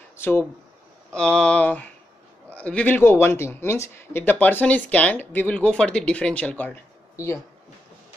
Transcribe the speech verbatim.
So uh, we will go one thing, means if the person is canned, we will go for the differential card. Yeah.